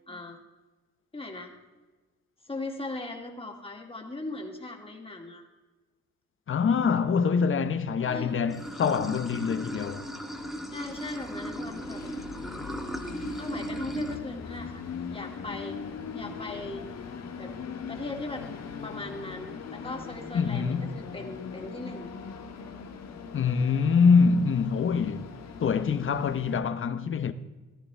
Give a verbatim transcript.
อ่าที่ไหนนะสวิตเซอร์แลนด์หรือเปล่าคะพี่บอลที่มันเหมือนฉากในหนังอ่ะอ่าโอ้สวิตเซอร์แลนด์นี่ฉายาดินแดนสวรรค์บนดินเลยทีเดียวใช่ใช่แบบนั้นพี่บอลแบบถ้าหมายไปท่องเที่ยวก็คือน่ะอยากไปอยากไปแบบประเทศที่มันประมาณนั้นแล้วก็สวิตเซอร์แลนด์อือหือนี่ก็คือเป็นเป็นที่หนึ่งอืมอืมโอ้ยสวยจริงครับพอดีแบบบางครั้งที่ไปเห็น